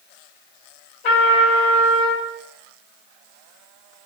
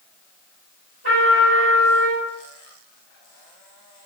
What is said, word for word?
(no speech)